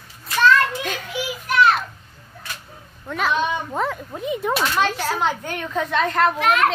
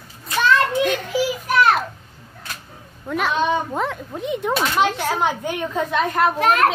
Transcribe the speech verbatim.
Daddy, peace out. We're not. Um, what? What are you doing? I might end my video because I have a little bit.